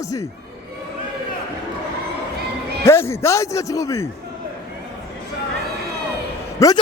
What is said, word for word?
ფეხი დაიწყე ჭრუბი